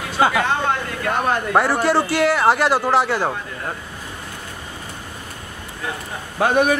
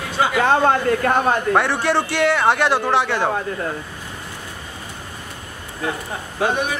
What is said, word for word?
क्या बात है, क्या बात है भाई। रुकिए रुकिए, आगे आ जाओ, थोड़ा आगे आ जाओ।